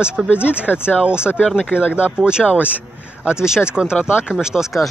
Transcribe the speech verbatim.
Победить, хотя у соперника иногда получалось отвечать контратаками, что скажешь.